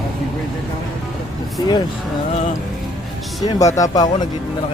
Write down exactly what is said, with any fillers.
fifty years. Uh, kasi bata pa ako, nagtitinda na